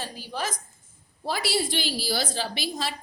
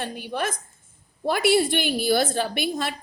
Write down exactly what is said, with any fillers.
He was, what he is doing? He was rubbing her